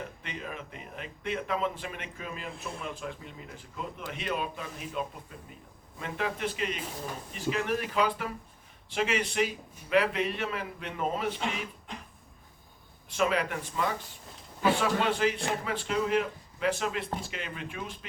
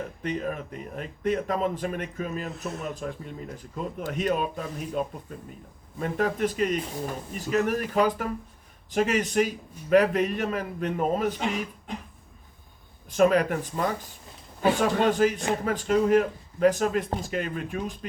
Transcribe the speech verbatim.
det er det der, ikke? Der, der må den simpelthen ikke køre mere end to hundrede og halvtreds millimeter i sekundet, og heroppe der er den helt op på fem meter. Men der, det skal I ikke bruge noget. I skal ned i custom, så kan I se, hvad vælger man ved normal speed, som er dens max. Og så prøv at se, så kan man skrive her, hvad så hvis den skal i reduce speed.